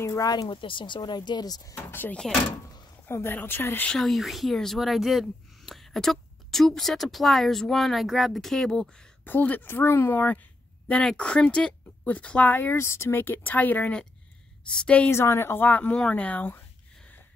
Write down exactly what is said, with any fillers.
riding with this thing. So what I did is, so you can't hold that, I'll try to show you here is what I did. I took two sets of pliers. One, I grabbed the cable, pulled it through more, then I crimped it with pliers to make it tighter, and it stays on it a lot more now.